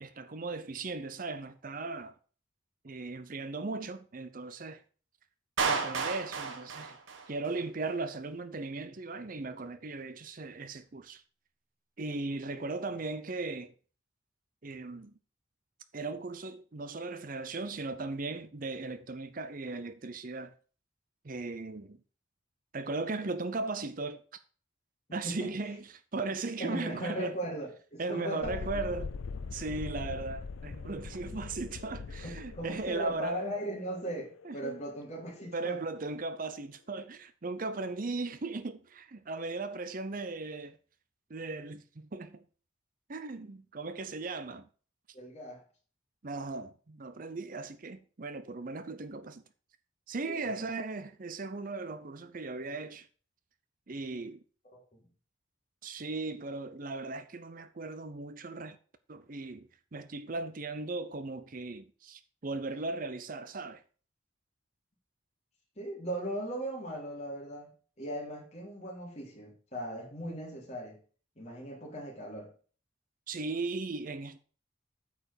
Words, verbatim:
está como deficiente, ¿sabes? No está eh, enfriando mucho, entonces, de eso, entonces quiero limpiarlo, hacerle un mantenimiento y vaina, y me acordé que yo había hecho ese, ese curso. Y recuerdo también que eh, era un curso no solo de refrigeración, sino también de electrónica y electricidad. Eh, recuerdo que explotó un capacitor, así que por eso es que me acuerdo. recuerdo. El mejor recuerdo. Sí, la verdad. Explotó un capacitor. Elaborado. El aire, no sé, pero explotó un capacitor. Pero explotó un capacitor. Nunca aprendí a medir la presión de, de ¿cómo es que se llama? El gas. No, no aprendí, así que, bueno, por lo menos exploté un capacitor. Sí, ese es, ese es uno de los cursos que yo había hecho. Y sí, pero la verdad es que no me acuerdo mucho al respecto y me estoy planteando como que volverlo a realizar, ¿sabes? Sí, no, no lo veo malo, la verdad. Y además que es un buen oficio, o sea, es muy necesario, y más en épocas de calor. Sí, en,